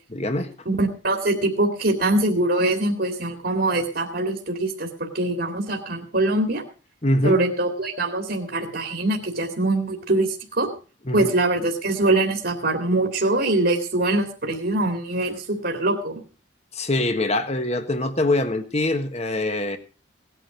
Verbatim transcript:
Dígame. Bueno, no sé, tipo, qué tan seguro es en cuestión como de estafa a los turistas, porque digamos acá en Colombia, Ujú, sobre todo digamos en Cartagena, que ya es muy, muy turístico, pues ujú. la verdad es que suelen estafar mucho y les suben los precios a un nivel súper loco. Sí, mira, eh, yo te- no te voy a mentir. eh,